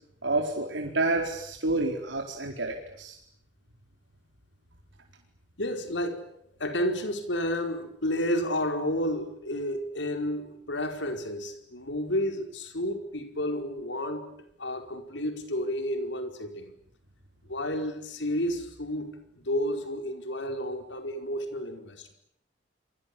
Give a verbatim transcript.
of entire story arcs and characters. Yes, like attention span plays a role i- in preferences. Movies suit people who want a complete story in one sitting, while series suit those who enjoy long term emotional investment.